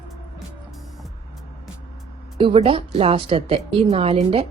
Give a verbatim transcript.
ഇവിടെ ലാസ്റ്റത്തെ ഈ നാലിന്റെ